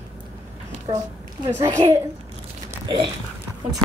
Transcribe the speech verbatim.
Bro, give me a second.